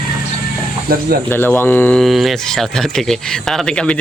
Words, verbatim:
Dalawang yes, shoutout kay Kuya. Nakarating kami